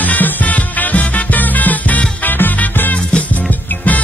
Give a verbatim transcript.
(no speech)